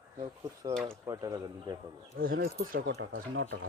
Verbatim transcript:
খুচরা কয় টাকা দেন দেখাবো? এখানে খুচরা কত টাকা আছে? ন টাকা।